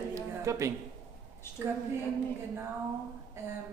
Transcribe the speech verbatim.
Köpping. Köpping, genau. Ähm